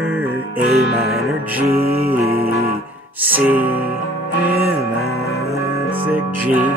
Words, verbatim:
A minor, G, C, E, G.